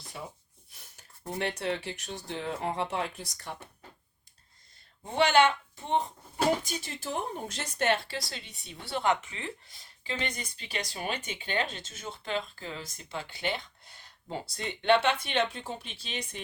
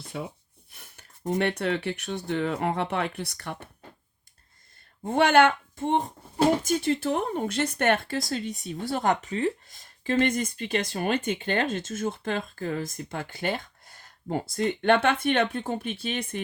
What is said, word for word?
ça. Vous mettre euh, quelque chose de, en rapport avec le scrap. Voilà pour mon petit tuto. Donc j'espère que celui-ci vous aura plu, que mes explications ont été claires. J'ai toujours peur que c'est pas clair. Bon, c'est la partie la plus compliquée, c'est